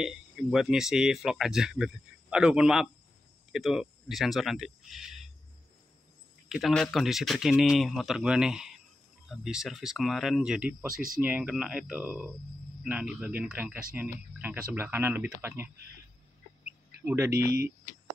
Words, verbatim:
buat ngisi vlog aja gitu. Aduh, mohon maaf, itu disensor nanti. Kita ngeliat kondisi terkini motor gua nih. Habis servis kemarin, jadi posisinya yang kena itu, nah di bagian crankcase-nya nih, crankcase sebelah kanan lebih tepatnya, udah di